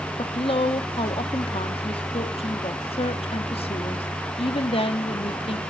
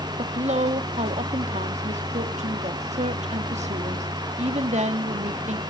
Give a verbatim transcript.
But lo, how oftentimes we slip from that search into silence, even then when we think